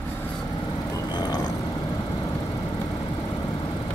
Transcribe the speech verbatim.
(no speech)